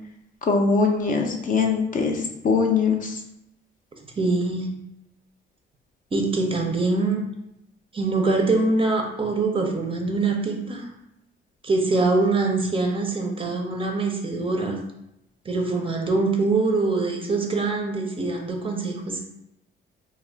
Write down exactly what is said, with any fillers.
con uñas, dientes, puños. Sí, y que también en lugar de una oruga fumando una pipa, que sea una anciana sentada en una mecedora, pero fumando un puro de esos grandes y dando consejos